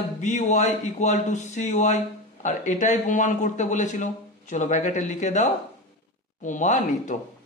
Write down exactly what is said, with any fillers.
B Y equal to C Y, আর এটাই প্রমাণ করতে বলেছিল। চলো ব্র্যাকেটে লিখে দাও প্রমাণিত।